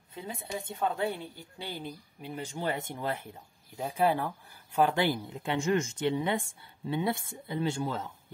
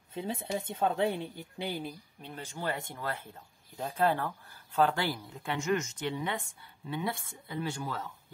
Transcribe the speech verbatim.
في المسألة فردين اثنين من مجموعة واحدة، إذا كان فردين إذا كان جوج ديال الناس من نفس المجموعة